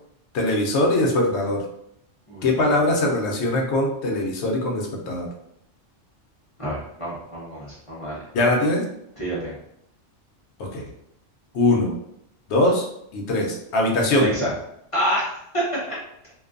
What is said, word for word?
Televisor y despertador. ¿Qué Uy. palabra se relaciona con televisor y con despertador? A ver, vamos, vamos, vamos a darle. ¿Ya la tienes? Sí, ya tengo. Ok. Uno, dos y tres. Habitación. Alexa. ¡Ah!